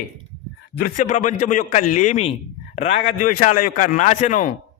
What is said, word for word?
దృశ్య ప్రపంచము యొక్క లేమి, రాగద్వేషాల యొక్క నాశనం,